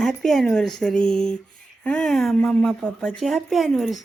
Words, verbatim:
Happy anniversary हां mamma पप्पाची happy anniversary.